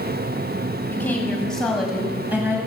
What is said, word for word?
Came here for solitude, and I